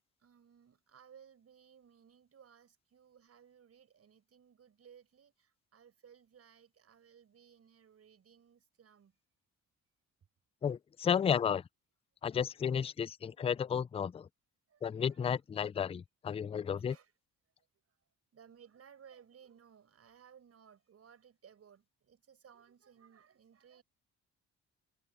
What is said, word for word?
Um, I will be meaning to ask you, have you read anything good lately? I felt like I will be in a reading slump. Oh, tell me about it. I just finished this incredible novel, The Midnight Library. Have you heard of it? The Midnight Library? No, I have not. What it about? It sounds in, intriguing.